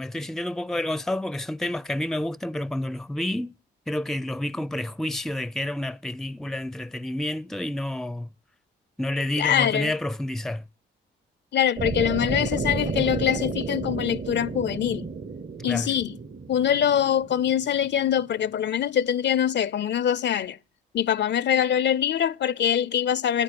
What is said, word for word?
Me estoy sintiendo un poco avergonzado porque son temas que a mí me gustan, pero cuando los vi, creo que los vi con prejuicio de que era una película de entretenimiento y no, no le di la oportunidad Claro, de profundizar. claro, porque lo malo de esa saga es que lo clasifican como lectura juvenil. Y Claro. sí, uno lo comienza leyendo porque por lo menos yo tendría, no sé, como unos doce años. Mi papá me regaló los libros porque él que iba a saber